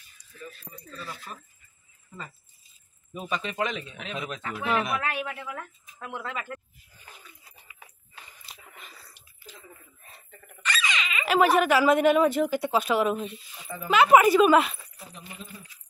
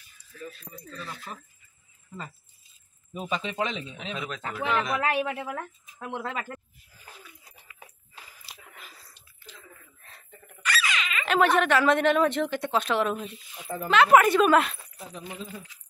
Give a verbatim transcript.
रख ना जो पाके पळे लगे अनि बोला ए बाटे बोला पर मोर भाई बाटे ए मझर जन्मदिन ले मझियो केते कष्ट करू हंदी मां पढि जीव मां जन्मदिन